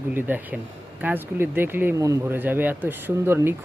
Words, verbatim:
গুলি দেখেন, কাজগুলি দেখলেই মন ভরে যাবে, এত সুন্দর নিখুঁত